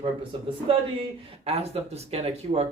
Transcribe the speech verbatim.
purpose of the study, ask them to scan a Q R